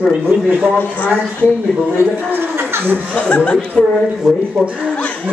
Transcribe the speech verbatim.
Remove your false eyes, King. You believe it? Wait for it. Wait for it.